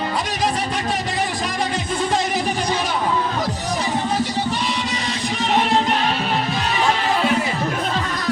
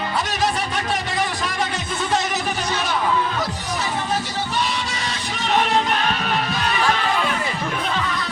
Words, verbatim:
আমি বেঁচে থাকতে বেগম সাহেবাকে কিছুতেই রেখে দিচ্ছি না।